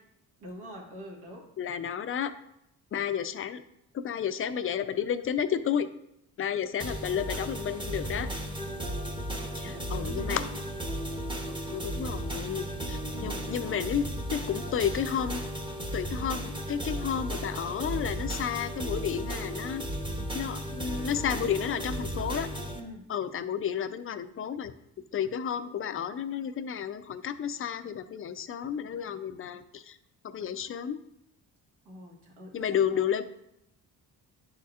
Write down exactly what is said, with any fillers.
Đúng rồi, ừ, đúng. Là nó đó. Ba giờ sáng. Cứ ba giờ sáng bà dậy là bà đi lên trên đó cho tôi. Ba giờ sáng là bà lên bà đóng bình minh được đó. Ồ nhưng mà đúng rồi. Nhưng, nhưng mà nó, nó cũng tùy cái hôm. Tùy cái hôm. Cái, cái hôm mà bà ở là nó xa cái mũi điện hay là nó Nó, nó xa mũi điện, nó là trong thành phố đó. Ừ, tại mũi điện là bên ngoài thành phố mà. Tùy cái hôm của bà ở nó, nó như thế nào. Khoảng cách nó xa thì bà phải dậy sớm. Mà nó gần thì bà không phải dậy sớm. Ồ, trời ơi. Nhưng mà đường đường lên